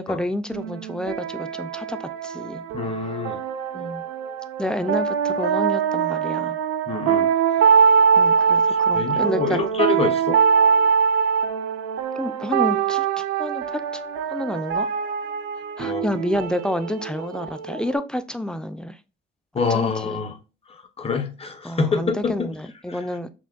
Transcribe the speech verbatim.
내가 레인지로븐 좋아해가지고 좀 찾아봤지. 음, 음. 내가 옛날부터 로망이었단 말이야. 음, 음. 음, 그래서 그런 거. 레인지로버 그러니까 일억짜리가 있어? 그럼 한 칠천만 원, 팔천만 원 아닌가? 야, 어, 미안. 내가 완전 잘못 알았다. 일억 팔천만 원이래. 어쩐지. 와, 그래? 어, 안 되겠네. 이거는